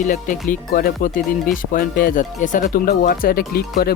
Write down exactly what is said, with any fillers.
সিলেক্টে click করে প্রতিদিন বিশ পয়েন্ট পেয়ে যাচ্ছে। এছাড়া তোমরা ওয়াচ অ্যাডে ক্লিক করে